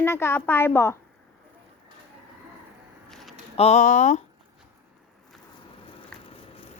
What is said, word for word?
น่าก็เอาไปบ่อ๋อ